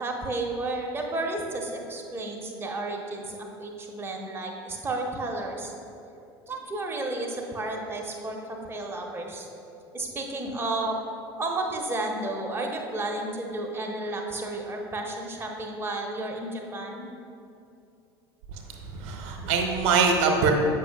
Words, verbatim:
cafe where the baristas explains the origins of each blend like storytellers. Tokyo really is a paradise for cafe lovers. Speaking of omotizando, are you planning to do any luxury or fashion shopping while you're in Japan? I might have